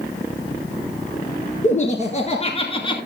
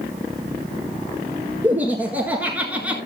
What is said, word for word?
(no speech)